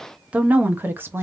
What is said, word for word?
though no one could explain